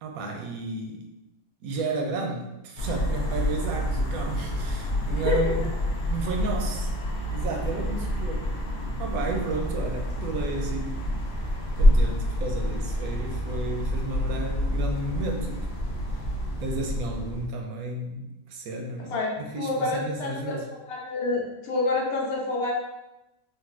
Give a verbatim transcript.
Ah, pá, e, e já era grande, já tinha mais dois anos o cão. Não, era, não foi nosso. Exato, era como se for. Ah, pá, e pronto, olha, acordei assim, contente por causa disso. Foi, foi, fez-me lembrar um grande momento. Tens assim algum também, que cena. Pá, tu agora estás a falar, tu agora estás a falar